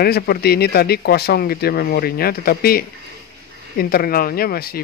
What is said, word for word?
Ini seperti ini tadi kosong gitu ya memorinya, tetapi internalnya masih